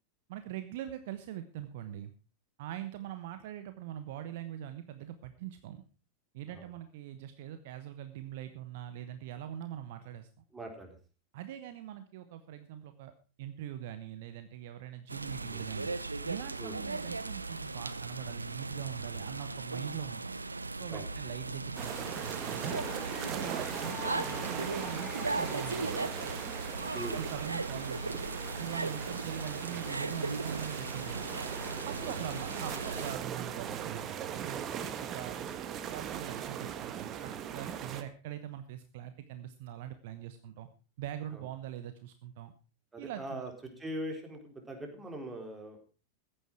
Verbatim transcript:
మనకి రెగ్యులర్‌గా కలిసే వ్యక్తి అనుకోండి. ఆయనతో మనం మాట్లాడేటప్పుడు మన బాడీ లాంగ్వేజ్ అవన్నీ పెద్దగా పట్టించుకోము. ఏంటంటే అవును. మనకి జస్ట్ ఏదో క్యాజువల్‌గా డిమ్ లైట్ ఉన్నా, లేదంటే ఎలా ఉన్నా మనం మాట్లాడేస్తాం. మాట్లాడేసి. అదే గాని మనకి ఒక ఫర్ ఎగ్జాంపుల్ ఒక ఇంటర్వ్యూ గాని, లేదంటే ఎవరైనా జూమ్ మీటింగ్‌లు గాని, ఇలాంటి హ్మ్. సమయంలో ఏంటంటే మనం కొంచెం బాగా కనపడాలి, నీట్‌గా ఉండాలి అన్న ఒక మైండ్‌లో ఉంటాం. సో, అవును. వెంటనే లైట్ దగ్గరికి హ్మ్. వాళ్ళు సడెన్‌గా కాల్ చేస్తారు. సో, వాళ్ళని ఇంప్రెస్ చేయాలి, వాళ్ళకి మీకు ఏమి అడుగుతారని చెప్పేసి అప్పుడు ఒక అప్పుడు ఒక ఫిగర్ ఎక్కడైతే మన ఫేస్ క్లారిటీ కనిపిస్తుందో అలాంటి ప్లాన్ చేసుకుంటాం. బ్యాక్‌గ్రౌండ్ అవును. బావుందా లేదా చూసుకుంటాం. అదే ఇలా ఆ చే సిట్యుయేషన్‌కి తగ్గట్టు మనం